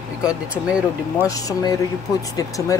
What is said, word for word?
You got the tomato. The more tomato you put, the tomato